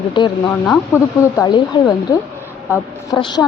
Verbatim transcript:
கிட்டே இருந்தோம்னா புது புது தளிர்கள் வந்து ஃப்ரெஷ்ஷான